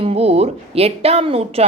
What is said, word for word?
எம்பூர் எட்டாம் நூற்றாண்டு